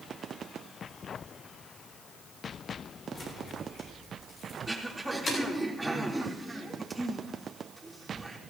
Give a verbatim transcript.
(no speech)